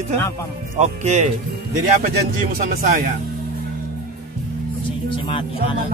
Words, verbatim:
Apa? Oke. Jadi apa janjimu sama saya? Si, si mati.